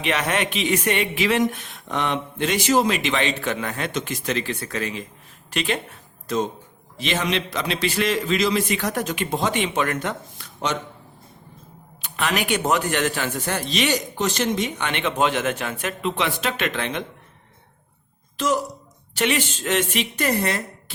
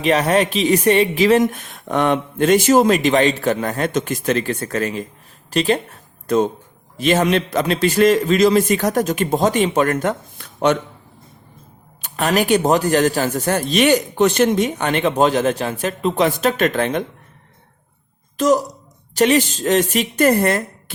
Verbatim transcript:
गया है कि इसे एक गिवन रेशियो में डिवाइड करना है, तो किस तरीके से करेंगे। ठीक है, तो ये हमने अपने पिछले वीडियो में सीखा था, जो कि बहुत ही इंपॉर्टेंट था और आने के बहुत ही ज्यादा चांसेस हैं। ये क्वेश्चन भी आने का बहुत ज्यादा चांस है, टू कंस्ट्रक्ट अ ट्रायंगल। तो चलिए सीखते हैं